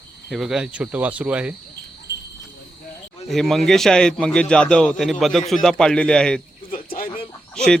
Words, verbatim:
हे बघा छोटं वासरू आहे. हे मंगेश आहेत, मंगेश जाधव. त्यांनी बदक सुद्धा पाळलेले आहेत. शेत